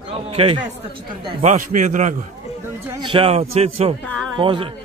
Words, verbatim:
Okej, okay. Baš mi je drago. Ćao, Cico. Pozdrav.